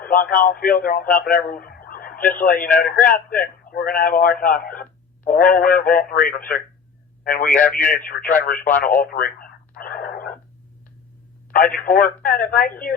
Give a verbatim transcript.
on Collins Field, they're on top of everyone. Just to let you know, the crowd's sick. We're going to have a hard time. We're aware of all three of them, sir. And we have units we're trying to respond to all three. I G four. Out of I Q